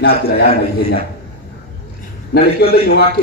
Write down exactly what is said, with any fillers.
na njĩra ya naihenya na nĩkĩo thĩinĩ wa